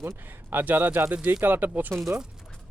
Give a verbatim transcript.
আর যারা যাদের যেই কালারটা পছন্দ